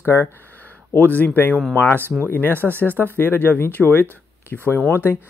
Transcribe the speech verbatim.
buscar o desempenho máximo. E nessa sexta-feira, dia vinte e oito, que foi ontem,